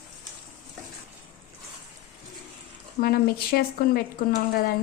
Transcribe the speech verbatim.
మనం మిక్స్ చేసుకొని పెట్టుకున్నాం కదండి